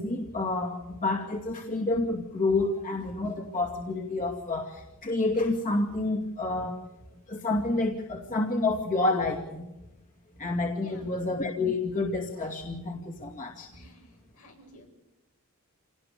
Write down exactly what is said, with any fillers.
See, uh, but it's a freedom to growth and you know the possibility of uh, creating something, uh, something like uh, something of your liking. And I think it Yeah. was a very good discussion. Thank you so much. Thank you.